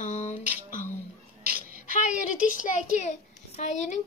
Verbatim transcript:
Um, um. Her yeri dişle ki. Her yerin